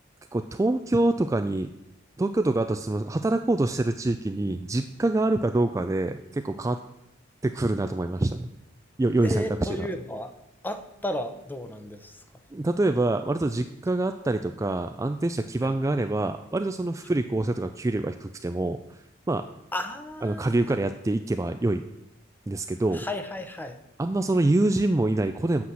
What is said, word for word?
結構東京とかに東京とかあとその働こうとしてる地域に実家があるかどうかで結構変わってくるなと思いましたね。よ良い選択肢が、えー、というのはあったらどうなんですか？例えば割と実家があったりとか安定した基盤があれば割とその福利厚生とか給料が低くてもまああの下流からやっていけば良いんですけど、はいはいはい、あんまその友人もいない子でも